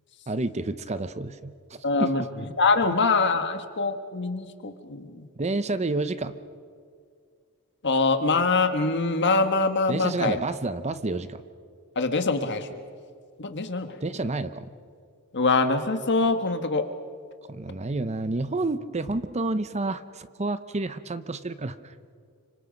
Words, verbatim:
歩いてふつかだそうですよ。あ, あでもまあ飛行ミニ飛行機電車でよじかん。あまあうんまあまあまあ電車じゃない、まあ、バスだな、バスでよじかん。あじゃあ電車もっと早いでしょ。ま電車ないのか。電車ないのかも。うわなさそうこんなとこ。こんなないよな。日本って本当にさそこはきれいちゃんとしてるから。